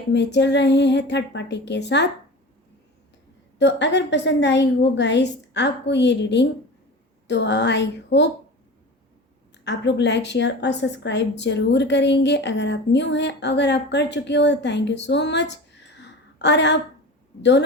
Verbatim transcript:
में चल रहे हैं थर्ड पार्टी के साथ। तो अगर पसंद आई हो गाइस आपको ये रीडिंग, तो आई होप आप लोग लाइक शेयर और सब्सक्राइब ज़रूर करेंगे। अगर आप न्यू हैं, अगर आप कर चुके हो तो थैंक यू सो मच। और आप दोनों